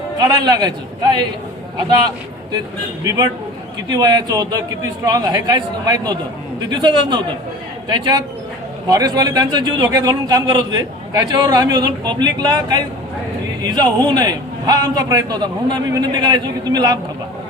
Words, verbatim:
काढायला लागायचं. काय आता ते बिबट किती वयाचं होतं, किती स्ट्रॉंग आहे काहीच माहीत नव्हतं, ते दिसतच नव्हतं. त्याच्यात फॉरेस्टवाले त्यांचा जीव धोक्यात घालून काम करत होते. त्याच्यावर आम्ही होतो पब्लिकला काही इजा होऊ नये हा आमचा प्रयत्न होता. म्हणून आम्ही विनंती करायचो की तुम्ही लांब थांबा.